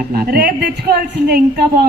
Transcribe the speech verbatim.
రేపు తెచ్చుకోవాల్సిందే ఇంకా బాగుంది.